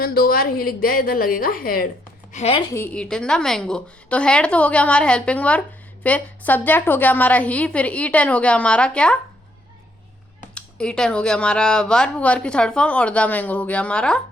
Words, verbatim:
दो बार ही लिख दिया, इधर लगेगा had, had he eaten the mango. तो हैड तो हो गया हमारा हेल्पिंग वर्ब, फिर सब्जेक्ट हो गया हमारा ही, फिर ईटन हो गया हमारा क्या, ईटन हो गया हमारा वर्ब, वर्ब की थर्ड फॉर्म, और द मैंगो हो गया हमारा